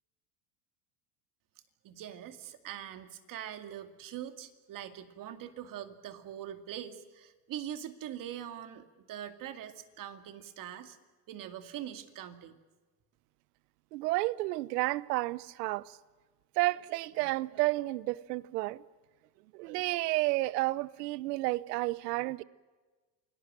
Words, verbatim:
Yes, and sky looked huge, like it wanted to hug the whole place. We used to lay on the terrace counting stars. We never finished counting. Going to my grandparents' house felt like entering a different world. They uh, would feed me like I hadn't